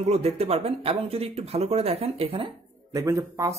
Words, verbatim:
গুলো দেখতে পারবেন এবং যদি একটু ভালো করে দেখেন এখানে দেখবেন যে পাঁচ